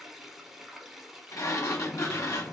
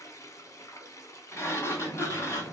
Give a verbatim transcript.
(no speech)